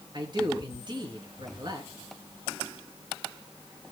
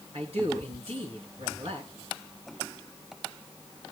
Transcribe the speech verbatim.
I do indeed recollect.